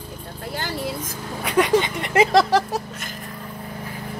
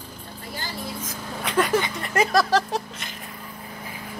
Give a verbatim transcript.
Kakayanin.